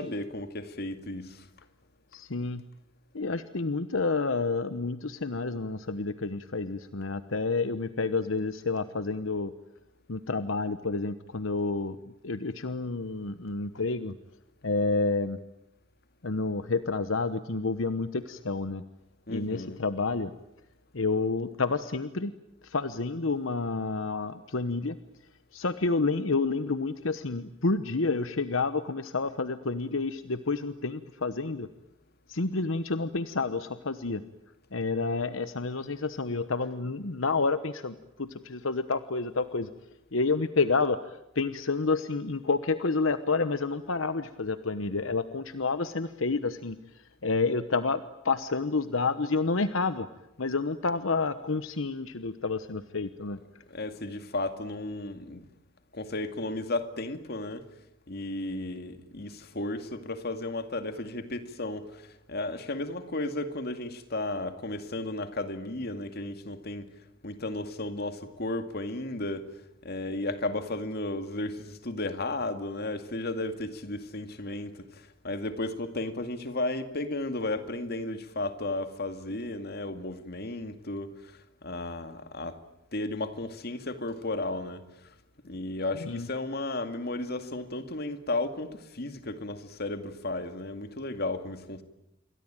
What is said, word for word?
saber como que é feito isso. Sim. E eu acho que tem muita, muitos cenários na nossa vida que a gente faz isso, né? Até eu me pego, às vezes, sei lá, fazendo um trabalho, por exemplo, quando eu, eu, eu tinha um, um emprego é, ano retrasado que envolvia muito Excel, né? E uhum. nesse trabalho eu estava sempre fazendo uma planilha, só que eu, lem- eu lembro muito que assim, por dia eu chegava, começava a fazer a planilha e depois de um tempo fazendo, simplesmente eu não pensava, eu só fazia. Era essa mesma sensação. E eu estava na hora pensando, putz, eu preciso fazer tal coisa, tal coisa. E aí eu me pegava pensando assim em qualquer coisa aleatória, mas eu não parava de fazer a planilha. Ela continuava sendo feita, assim. É, eu estava passando os dados e eu não errava, mas eu não estava consciente do que estava sendo feito, né? É, você de fato não consegue economizar tempo, né? E, e esforço para fazer uma tarefa de repetição. É, acho que é a mesma coisa quando a gente está começando na academia, né, que a gente não tem muita noção do nosso corpo ainda é, e acaba fazendo os exercícios tudo errado, né? Acho que você já deve ter tido esse sentimento, mas depois com o tempo a gente vai pegando, vai aprendendo de fato a fazer, né, o movimento, a, a ter ali uma consciência corporal, né? E eu acho que isso é uma memorização tanto mental quanto física que o nosso cérebro faz, né? É muito legal como isso funciona.